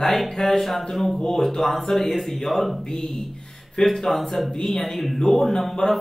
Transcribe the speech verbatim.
Right है शांतनु घोष, तो answer is your B. Fifth का आंसर बी यानी लो नंबर ऑफ